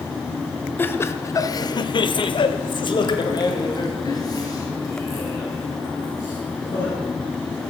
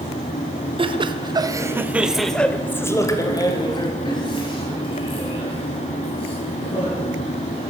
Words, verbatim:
Just looking around.